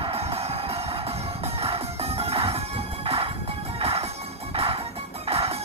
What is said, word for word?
(no speech)